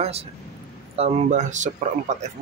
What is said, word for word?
tambah seperempat F